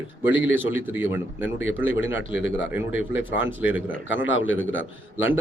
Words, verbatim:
வெளியிலே சொல்லி தெரிய வேண்டும். என்னுடைய பிள்ளை வெளிநாட்டில் இருக்கிறார், என்னுடைய பிள்ளை பிரான்ஸில் இருக்கிறார், கனடாவில் இருக்கிறார், லண்டன்